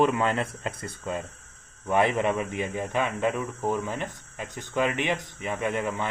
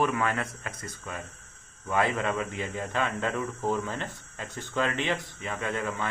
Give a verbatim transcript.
four minus x square, Y बराबर दिया गया था under root four minus x square D x, यहाँ पे आ जाएगा